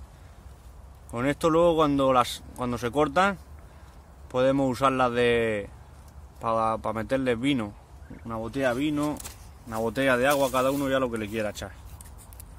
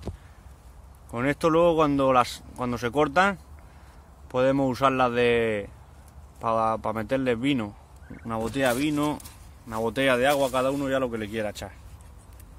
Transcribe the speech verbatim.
Con esto luego cuando las cuando se cortan podemos usarlas de para, para meterles vino, una botella de vino, una botella de agua, cada uno ya lo que le quiera echar.